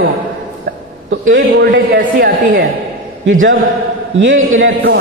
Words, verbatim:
तो एक वोल्टेज ऐसी आती है कि जब ये इलेक्ट्रॉन